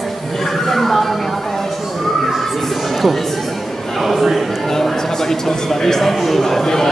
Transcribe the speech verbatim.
更高的苗头去。Cool. Um, so how about you tell us about yourself?